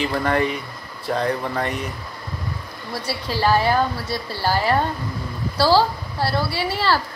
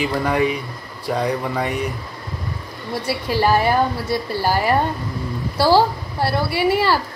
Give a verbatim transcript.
बनाई, चाय बनाई, मुझे खिलाया, मुझे पिलाया, तो करोगे नहीं आप?